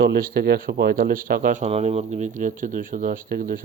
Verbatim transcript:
চল্লিশ থেকে একশো পঁয়তাল্লিশ টাকা। সোনালী মুরগি বিক্রি হচ্ছে দুশো দশ থেকে দুশো